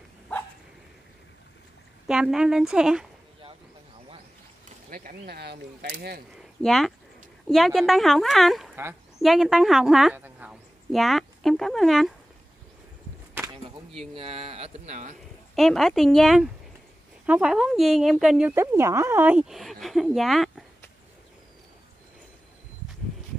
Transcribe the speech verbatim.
Tràm đang lên xe. Lấy cảnh uh, miền Tây ha. Dạ. Giao trên Tân Hồng hả anh? Hả? Giao trên Tân Hồng hả? Tân Hồng. Dạ, em cảm ơn anh. Em là phóng viên uh, ở tỉnh nào hả? Em ở Tiền Giang. Không phải phóng viên, em kênh YouTube nhỏ thôi. À. Dạ.